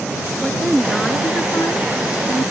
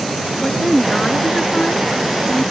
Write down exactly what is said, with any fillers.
Pode terminar e a vida vai